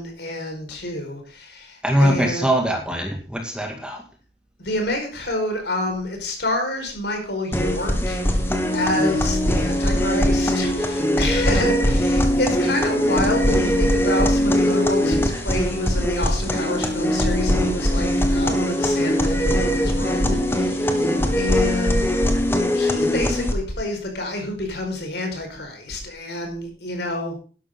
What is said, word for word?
and two. I don't know and if I saw that one. What's that about? The Omega Code, um, it stars Michael York as the Antichrist. It's kind of wild when you think about some of the other roles he's played. He was in the Austin Powers film series, and he was like uh, one of the Sandman as well. And he basically plays the guy who becomes the Antichrist. And, you know,